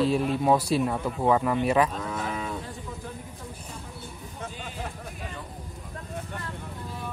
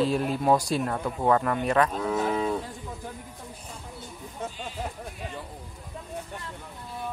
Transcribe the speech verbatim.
limosin atau berwarna merah.